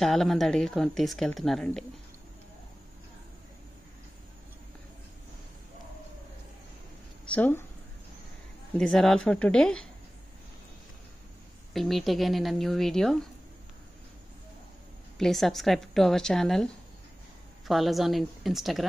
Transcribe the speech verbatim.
చాలామంది అడిగి కొని తీసుకెళ్తున్నారండి. So these are all for today. Will meet again in a new video. Please subscribe to our channel. Follow us on Instagram.